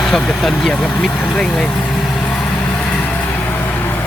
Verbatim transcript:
ชอบจะตอนเหยียบครับมิดคันเร่งเลย